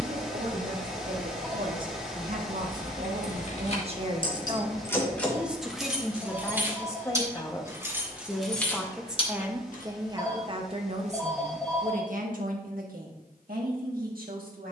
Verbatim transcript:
We have lots of orchids and cherry stone. Used to creep into the bag of his playfellow, steal his pockets, and get me out without their noticing him. Would again join in the game. Anything he chose to